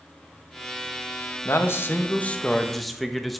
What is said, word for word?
Not a single star disfigured his